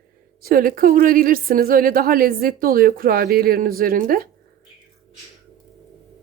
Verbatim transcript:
Şöyle kavurabilirsiniz. Öyle daha lezzetli oluyor kurabiyelerin üzerinde.